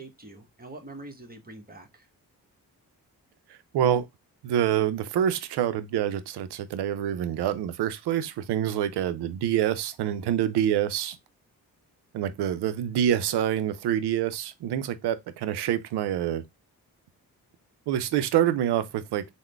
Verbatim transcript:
shaped you, and what memories do they bring back? Well, the the first childhood gadgets that I'd say that I ever even got in the first place were things like uh, the D S, the Nintendo D S, and like the, the D S i and the three D S, and things like that that kind of shaped my, uh, well, they, they started me off with like